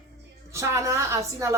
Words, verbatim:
China, I've seen a lot